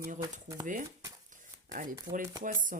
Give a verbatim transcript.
y retrouver. Allez, pour les poissons,